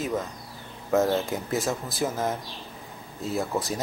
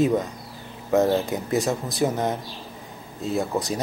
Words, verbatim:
para que empiece a funcionar y a cocinar.